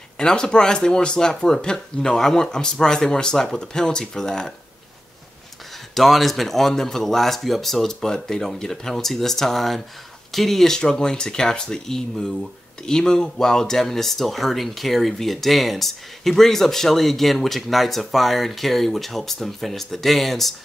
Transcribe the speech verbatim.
And I'm surprised they weren't slapped for a pen you know, I weren't I'm surprised they weren't slapped with a penalty for that. Dawn has been on them for the last few episodes, but they don't get a penalty this time. Kitty is struggling to capture the emu. The emu, while Devin is still hurting Carrie via dance. He brings up Shelly again, which ignites a fire in Carrie, which helps them finish the dance.